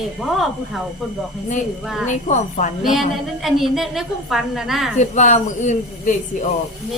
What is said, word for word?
บ่ผู้เฒ่าคนบอกให้ซื้อว่าในความฝันแม่อันนี้ในในความฝันน่ะนะคิดว่ามื้ออื่นเด็กสิออก